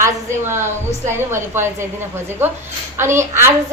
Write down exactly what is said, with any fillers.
आज चाहिँ म उसलाई नै मैले परिचय दिन खोजेको। अनि आज